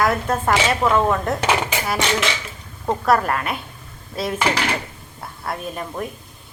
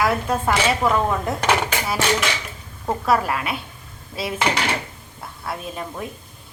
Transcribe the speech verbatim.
രാവിലത്തെ സമയക്കുറവ് കൊണ്ട് ഞാനത് കുക്കറിലാണേ വേവിച്ചെടുത്തത്. അവിയെല്ലാം പോയി